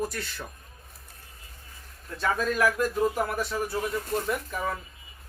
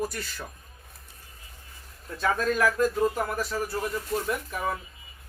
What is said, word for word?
পঁচিশশো। তো যাদেরই লাগবে দ্রুত আমাদের সাথে যোগাযোগ করবেন, কারণ